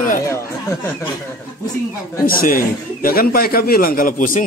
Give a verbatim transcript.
Pusing, Pak. Pusing. Ya kan Pak Eka bilang kalau pusing